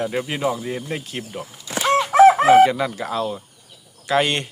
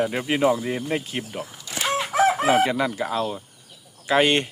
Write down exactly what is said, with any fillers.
เดี๋ยวพี่น้องจะเห็นในคลิปดอกนอกจากนั้นก็เอาไก่